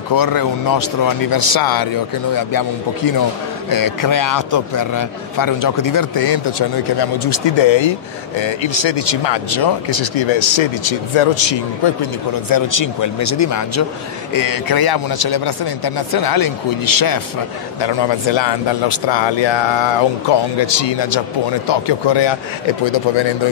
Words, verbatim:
Corre un nostro anniversario che noi abbiamo un pochino eh, creato per fare un gioco divertente, cioè noi chiamiamo Giusti Day, eh, il sedici maggio, che si scrive sedici zero cinque, quindi quello zero cinque è il mese di maggio, e creiamo una celebrazione internazionale in cui gli chef dalla Nuova Zelanda, all'Australia, Hong Kong, Cina, Giappone, Tokyo, Corea e poi dopo venendo